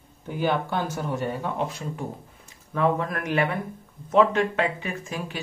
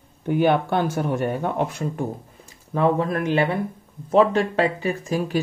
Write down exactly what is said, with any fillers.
तो ये आपका आंसर हो जाएगा option to. Now one hundred eleven, what did Patrick think